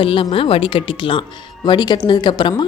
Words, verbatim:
வெல்லமை வடிகட்டிக்கலாம். வடிகட்டினதுக்கப்புறமா